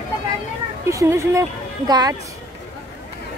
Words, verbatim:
কি সুন্দর সুন্দর গাছ।